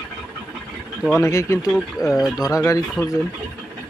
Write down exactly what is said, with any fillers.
তো অনেকেই কিন্তু ধরা গাড়ি খোঁজেন।